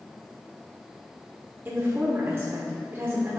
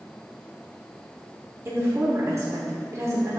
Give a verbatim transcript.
In the former aspect, it has an